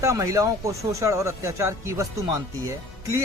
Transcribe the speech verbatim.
महिलाओं को शोषण और अत्याचार की वस्तु मानती है।